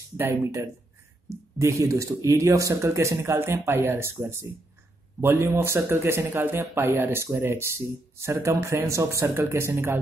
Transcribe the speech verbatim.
Diameter. देखिए दोस्तों, area of circle कैसे निकालते हैं, पाई आर स्क्वायर से। वॉल्यूम ऑफ सर्कल कैसे निकालते हैं, पाई आर स्क्वायर एच से। सरकमफ्रेंस ऑफ सर्कल कैसे निकालते हैं,